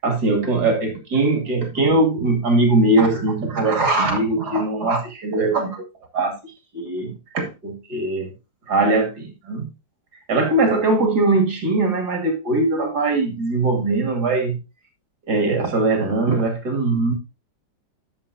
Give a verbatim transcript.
assim, eu, quem, quem, quem é um amigo meu, assim, que conversa comigo, que não assistiu o evento, vai assistir, porque vale a pena. Ela começa até um pouquinho lentinha, né? Mas depois ela vai desenvolvendo, vai é, acelerando, vai ficando